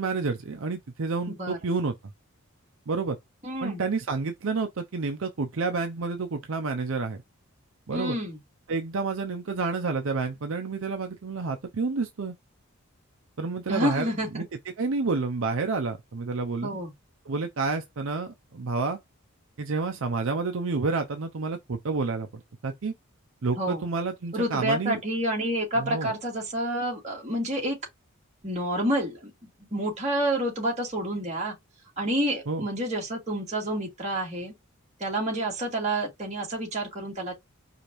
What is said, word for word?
मॅनेजरचे आणि तिथे जाऊन तो बरं. पिऊन होता. बरोबर. पण हं. त्यांनी सांगितलं नव्हतं, की नेमकं कुठल्या बँकमध्ये तो कुठला मॅनेजर आहे. बरोबर. हं. एकदा माझं नेमकं जाणं झालं त्या बँकमध्ये आणि मी त्याला बघितलं म्हणलं, "हा तर पिऊन दिसतोय." तर मग त्याला बाहेर मी तिथे काही नाही बोललो. मी बाहेर आला. तर मी त्याला बोललो. हो. तो बोलले, "काय असतं ना भावा, की जेव्हा समाजामध्ये तुम्ही उभे राहतात ना, तुम्हाला खोटं बोलायला पडतं. का की हो. लोकं तुम्हाला तुमच्या कामानी" रुतब्यासाठी आणि एका हो. प्रकारचं जसं अ, म्हणजे एक नॉर्मल मोठा रुतबा तर सोडून द्या आणि हो. म्हणजे जसं तुमचा जो मित्र आहे, त्याला म्हणजे असं त्याला त्यांनी असा विचार करून त्याला